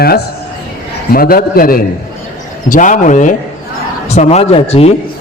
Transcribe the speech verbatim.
मदत करेन, ज्यामुळे समाजाची